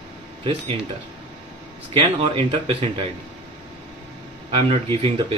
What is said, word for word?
Press enter. Scan or enter patient I D. I am not giving the patient